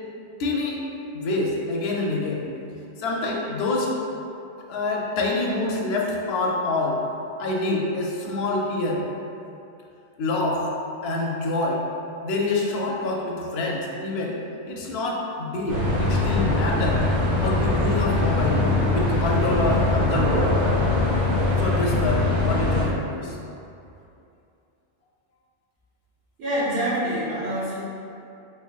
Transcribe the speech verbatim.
teeny waves again and again. Sometimes those uh, tiny moods left are all I need. A small ear, laugh and joy. There is a short walk with friends. Even it's not deep, it still matter. Or to use a mobile with control or other world. So this is what it is. Yeah, exactly. And also,